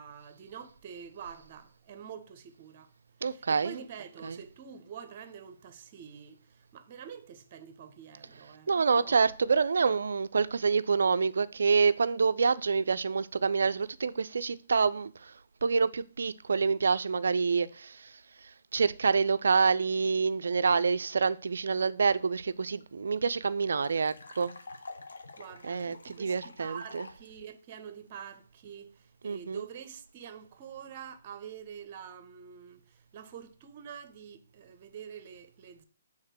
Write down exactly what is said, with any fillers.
di notte, guarda, è molto sicura. Ok, E poi ripeto, ok. se tu vuoi prendere un taxi, ma veramente spendi pochi euro, eh, No, no, pochi. certo, però non è un qualcosa di economico, è che quando viaggio mi piace molto camminare, soprattutto in queste città un, un pochino più piccole, mi piace magari cercare locali, in generale, ristoranti vicino all'albergo, perché così mi piace camminare, ecco, Guarda, è tutti più questi divertente. parchi, è pieno di parchi e Mhm. dovresti ancora avere la, mm, la fortuna di eh, vedere le, le